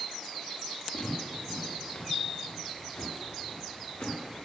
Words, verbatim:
(no speech)